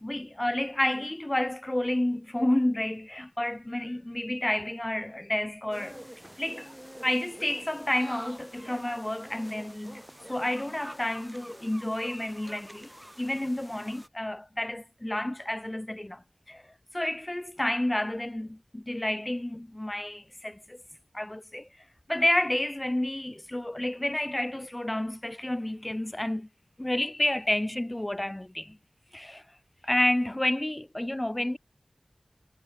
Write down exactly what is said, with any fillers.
we uh, like I eat while scrolling phone, right? Or may- maybe typing our desk, or like I just take some time out from my work and then eat. So I don't have time to enjoy my meal actually. Even in the morning, uh, that is lunch as well as the dinner. So it fills time rather than delighting my senses, I would say. But there are days when we slow, like when I try to slow down, especially on weekends, and really pay attention to what I'm eating. And when we, you know, when